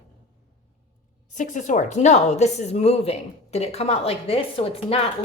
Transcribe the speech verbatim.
Six of Swords. No, this is moving. Did it come out like this? So it's not